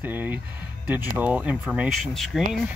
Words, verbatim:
a digital information screen.